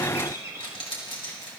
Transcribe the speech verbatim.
(no speech)